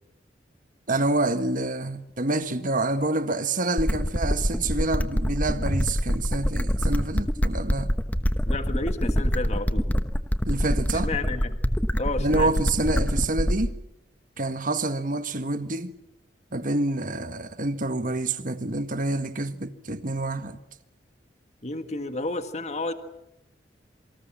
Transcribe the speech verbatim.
يعني هو ال- ده ماشي ده، انا بقول لك بقى السنه اللي كان فيها اسينسيو بيلعب بيلعب باريس كان سنه ايه؟ السنه اللي فاتت ولا قبلها؟ لا في باريس كان السنه اللي فاتت على طول. اللي فاتت صح. اشمعنى يعني؟ اه لان هو في اشمعنى؟ السنه في السنه دي كان حصل الماتش الودي ما بين آه، انتر وباريس، وكانت الانتر هي اللي كسبت اتنين واحد. يمكن يبقى هو السنه اه